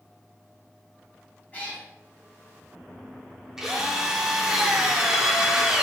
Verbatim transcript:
(no speech)